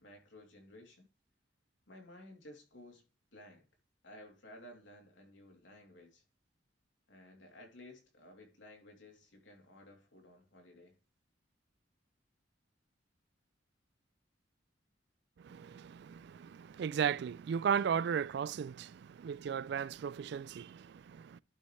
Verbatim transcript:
Macro generation? My mind just goes blank. I would rather learn a new language. And at least uh, with languages, you can order food on holiday. Exactly. You can't order a croissant with your advanced proficiency.